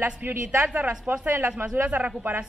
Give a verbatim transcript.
les prioritats de resposta i en les mesures de recuperació